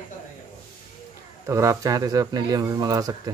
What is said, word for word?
तो अगर आप चाहें तो इसे अपने लिए भी मंगा सकते हैं।